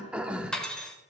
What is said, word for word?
(no speech)